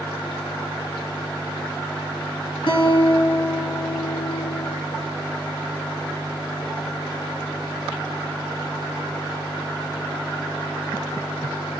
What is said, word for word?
(no speech)